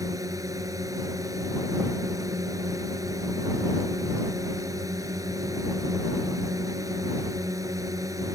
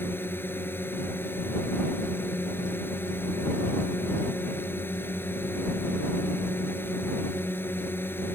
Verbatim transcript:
(no speech)